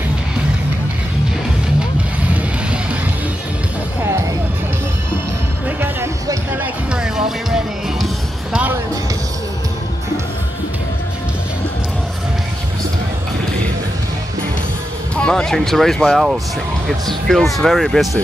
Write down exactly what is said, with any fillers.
Okay. We're gonna swing the leg through while we're ready. Balance. Marching to Raised by Owls. It feels very busy.